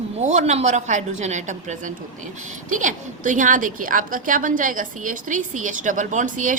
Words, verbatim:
More number of hydrogen atom present होते हैं, ठीक है। तो यहाँ देखिए आपका क्या बन जाएगा C H three, C H double bond C H